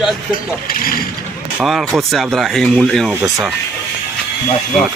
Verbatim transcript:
ها الخوت سي عبد الرحيم والانوكس ها